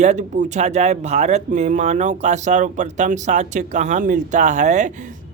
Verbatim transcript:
यदि पूछा जाए भारत में मानव का सर्वप्रथम साक्ष्य कहाँ मिलता है